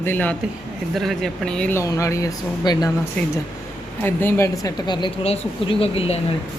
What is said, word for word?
ਦੇ ਲਾਤੇ ਇੱਧਰ ਹਜੇ ਆਪਣੇ ਇਹ ਲਾਉਣ ਵਾਲੀ ਐ ਸੋ ਬੈੱਡਾਂ ਦਾ ਸੇਜਾ ਇਦਾਂ ਹੀ ਬੈੱਡ ਸੈੱਟ ਕਰ ਲਈ ਥੋੜਾ ਸੁੱਕ ਜੂਗਾ ਗਿੱਲਾ ਨਾਲੇ